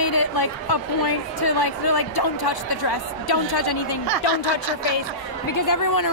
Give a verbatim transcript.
made it like a point to like, they're like, don't touch the dress, don't touch anything, don't touch your face, because everyone